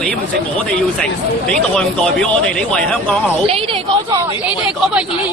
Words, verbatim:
你唔食，我哋要食，你代唔代表我哋？你為香港好。你哋嗰個，你哋嗰個議員。